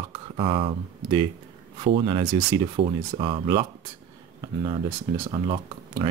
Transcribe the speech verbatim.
um, the phone, and as you see, the phone is um, locked, and uh, just, just unlock, right?